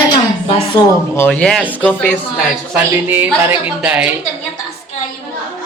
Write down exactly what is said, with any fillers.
Baso. Oh, yes, go face live. Sabi ni Maring Inday,